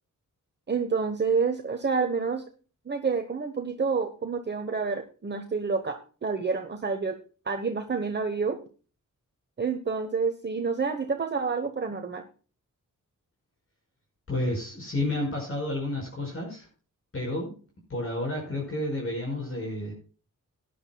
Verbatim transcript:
Entonces, o sea, al menos me quedé como un poquito, como que, hombre, a ver, no estoy loca, la vieron, o sea, yo, alguien más también la vio. Entonces, sí, no sé, ¿a ti te pasaba algo paranormal? Pues sí me han pasado algunas cosas, pero por ahora creo que deberíamos de